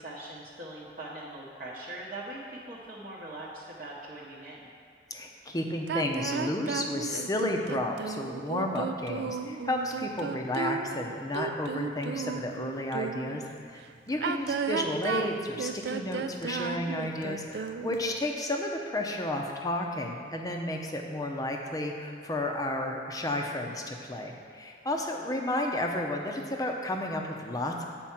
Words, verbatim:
sessions feeling fun and low pressure. That way people feel more relaxed about joining in. Keeping things loose with silly props or warm-up games helps people relax and not overthink some of the early ideas. You can use visual aids or sticky notes for sharing ideas, which takes some of the pressure off talking and then makes it more likely for our shy friends to play. Also, remind everyone that it's about coming up with lots